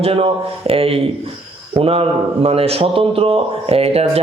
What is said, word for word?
যেন এই ওনার মানে স্বতন্ত্র এটা